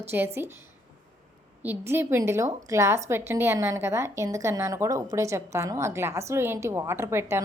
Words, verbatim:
వచ్చేసి ఇడ్లీ పిండిలో గ్లాస్ పెట్టండి అన్నాను కదా, ఎందుకన్నాను కూడా ఇప్పుడే చెప్తాను. ఆ గ్లాసులో ఏంటి వాటర్ పెట్టాను.